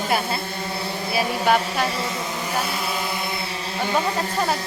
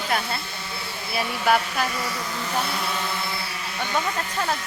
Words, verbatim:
का है, यानी बाप का रोल उनका है और बहुत अच्छा लगता है।